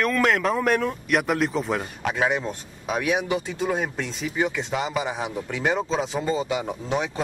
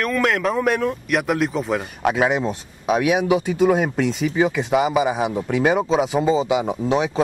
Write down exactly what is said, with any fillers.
Un mes más o menos y ya está el disco afuera. Aclaremos, habían dos títulos en principio que estaban barajando. Primero, Corazón Bogotano, no es Corazón